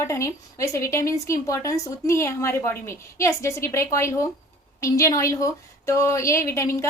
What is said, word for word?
Important है, वैसे vitamin की इंपॉर्टेंस उतनी है हमारे बॉडी में। यस, जैसे कि ब्रेक ऑयल हो, इंजन ऑयल हो, तो ये विटामिन का